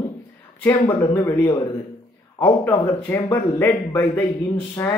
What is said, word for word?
சேம்பர்ல இருந்து வெளியே வருது. Out of the chamber led by the Insaan